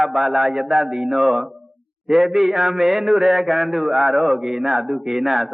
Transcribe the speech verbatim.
Bala Yadadino, Debi Amenu Rekandu Arogina Dukina